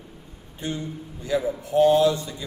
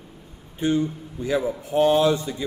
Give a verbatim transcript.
Two, we have a pause to give